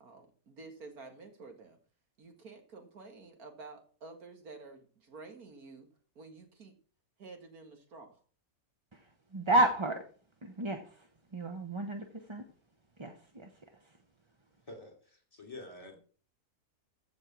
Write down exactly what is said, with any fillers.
um, this as I mentor them. You can't complain about others that are draining you when you keep handing them the straw. That part. Yes. You are one hundred percent. Yes, yes, yes. So yeah, I,